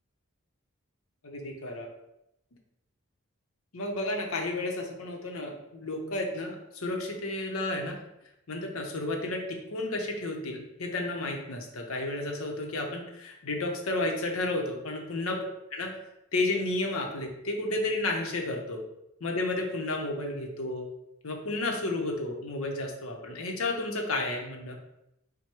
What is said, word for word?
अगदी खरं. मग बघा ना, काही वेळेस असं पण होतं ना, लोकं आहेत ना, सुरक्षिततेला आहे ना, म्हणतात ना, सुरुवातीला टिकवून कसे ठेवतील हे त्यांना माहीत नसतं. काही वेळेस असं होतं, की आपण डिटॉक्स तर व्हायचं ठरवतो, पण पुन्हा आहे ना, ते जे नियम आखलेत ते कुठेतरी नाहीसे करतो. मध्ये-मध्ये पुन्हा मोबाईल घेतो किंवा पुन्हा सुरू होतो मोबाईल जास्त वापरणं. ह्याच्यावर तुमचं काय आहे म्हणणं?